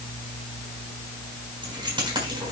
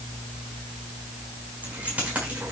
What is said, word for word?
(no speech)